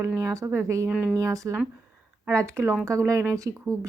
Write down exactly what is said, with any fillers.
নিয়ে আসো, তো সেই জন্য নিয়ে আসলাম। আর আজকে লঙ্কাগুলো এনেছি খুব